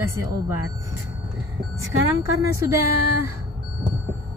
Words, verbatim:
kasih obat. Sekarang karena sudah